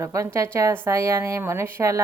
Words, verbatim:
प्रपंचाच्या साहाय्याने मनुष्याला